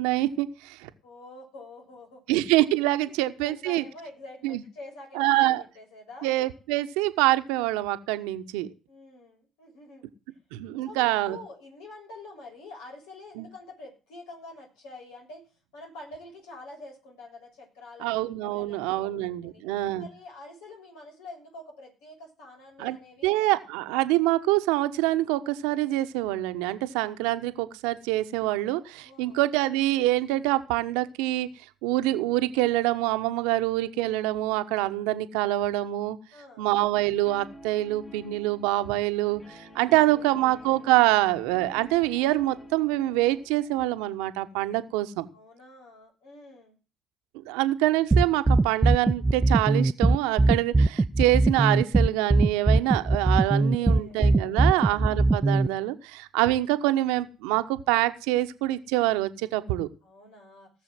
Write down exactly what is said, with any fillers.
ఉన్నాయి. ఓహోహోహో! ఇలాగ చెప్పేసి అట్లానేమో ఎక్సైట్‌మెంట్. ఆ! చేసాకేమో డోర్ కొట్టేసేదా? చెప్పేసి పారిపోయేవాళ్ళం అక్కడి నుంచి. హ్మ్. సో, ఇంకా మీకు ఇన్ని వంటల్లో మరి అరిసెలే ఎందుకంత ప్రత్యేకంగా నచ్చాయి? అంటే మనం పండుగలకి చాలా చేసుకుంటాం గదా! చక్రాలని, అవునవును. ఉండ్రాలని, అవునండి. బొబ్బట్లని. ఆ! మరి అరిసెలు మీ మనసులో ఎందుకు ఒక ప్రత్యేక స్థానాన్ని అనేవి అంటే ఆహ్, అది మాకు సంవత్సరానికి ఒక్కసారే జేసేవాళ్ళండి. అంటే సంక్రాంతికి ఒకసారి చేసేవాళ్ళు. హ్మ్. ఇంకోటి అది ఏంటంటే ఆ పండక్కి ఊరి ఊరికెళ్ళడము, అమ్మమ్మ గారు ఊరికెళ్ళడము, అక్కడ అందరిని కలవడము, ఆ! మావయ్యలు, అత్తయ్యలు, పిన్నిలు, బాబాయిలు అంటే అదొక మాకు ఒక ఆహ్, అంటే ఇయర్ మొత్తం మేము వెయిట్ చేసేవాళ్ళమనమాట ఆ పండగ కోసం. అవునా? హ్మ్. అందుకనేసే మాకు ఆ పండగంటే చాలా ఇష్టం. అక్కడ చేసిన అరిసెలు గానీ, ఏవైనా ఆహ్, అవన్నీ ఓకే. ఉంటాయి కదా! ఆహార పదార్థాలు. అవి ఇంకా కొన్ని మేము మాకు ప్యాక్ చేసి కూడా ఇచ్చేవారు వచ్చేటప్పుడు. అవునా?